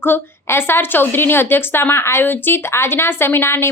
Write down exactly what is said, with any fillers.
S R ચૌધરીની અધ્યક્ષતામાં આયોજિત આજના સેમિનારને